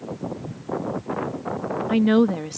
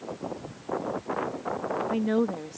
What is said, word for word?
I know there is